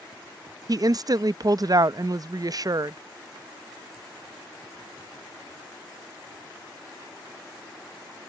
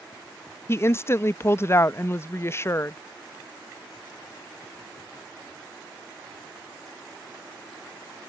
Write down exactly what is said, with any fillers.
He instantly pulled it out and was reassured.